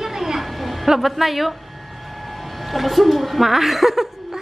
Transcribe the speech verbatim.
Lebet na yuk. Lebet sumur. Maaf.